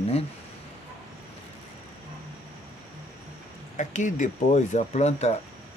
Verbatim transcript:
né? Aqui depois a planta